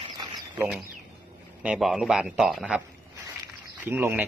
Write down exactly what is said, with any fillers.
ลงในบ่ออนุบาลต่อนะครับทิ้งลงใน